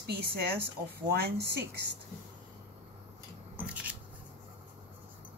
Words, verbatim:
pieces of one sixth.